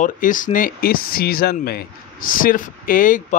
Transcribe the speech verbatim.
और इसने इस सीज़न में सिर्फ एक बार